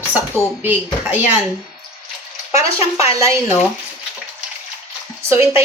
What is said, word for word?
sa tubig. Ayan. Para siyang palay, no? So, intay